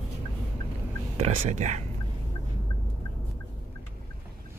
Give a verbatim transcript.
Terus saja.